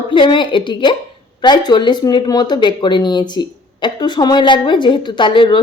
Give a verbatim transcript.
ফ্লেমে এটিকে প্রায় চল্লিশ মিনিট মতো বেক করে নিয়েছি। একটু সময় লাগবে যেহেতু তালের রস